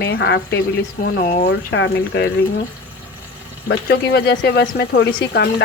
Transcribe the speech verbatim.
मैं half table spoon और शामिल कर रही हूँ। बच्चों की वजह से बस मैं थोड़ी सी कम